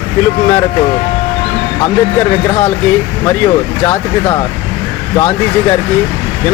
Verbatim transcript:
పిలుపు మేరకు అంబేద్కర్ విగ్రహాలకి మరియు జాతిపిత గాంధీజీ గారికి